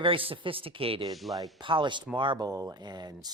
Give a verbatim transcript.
very sophisticated, like polished marble and